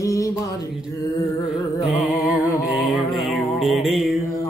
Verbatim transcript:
Anybody do?